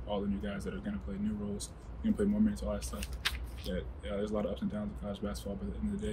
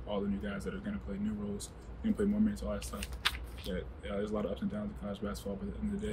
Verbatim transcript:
all the new guys that are going to play new roles, going to play more minutes, all that stuff. That uh, there's a lot of ups and downs in college basketball, but at the end of the day,